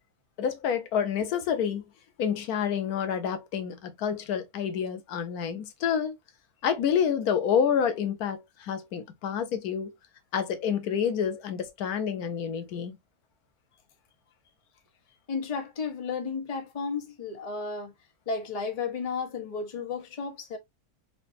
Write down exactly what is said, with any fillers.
Respect are necessary when sharing or adapting uh, cultural ideas online. Still, I believe the overall impact has been positive as it encourages understanding and unity. Interactive learning platforms uh, like live webinars and virtual workshops